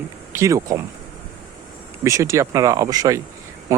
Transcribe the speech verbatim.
কীরকম বিষয়টি আপনারা অবশ্যই